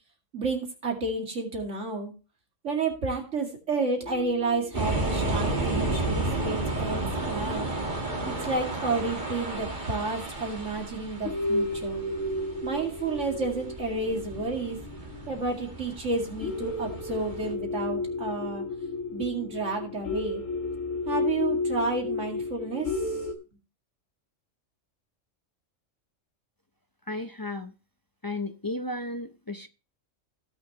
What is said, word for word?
brings attention to now. When I practice it, I realize how much time emotional space spends now. It's like uh, replaying the past or imagining the future. Mindfulness doesn't erase worries, uh, but it teaches me to observe them without uh, being dragged away. Have you tried mindfulness? I have, and even